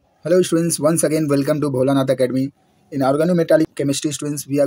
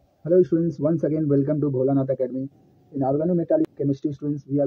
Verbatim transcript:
Hello students, once again welcome to Bholanath Academy. In organometallic chemistry students, we are